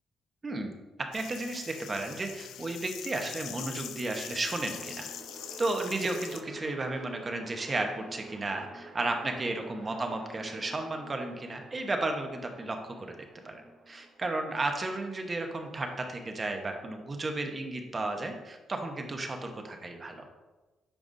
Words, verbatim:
হুম, আপনি একটা জিনিস দেখতে পারেন যে ওই ব্যক্তি আসলে মনোযোগ দিয়ে আসলে শোনেন কিনা। তো নিজেও কিন্তু কিছু এইভাবে মনে করেন যে শেয়ার করছে কিনা, আর আপনাকে এরকম মতামতকে আসলে সম্মান করেন কিনা, এই ব্যাপারগুলো কিন্তু আপনি লক্ষ্য করে দেখতে পারেন। কারণ আচরণে যদি এরকম ঠাট্টা থেকে যায় বা কোনো গুজবের ইঙ্গিত পাওয়া যায়, তখন কিন্তু সতর্ক থাকাই ভালো।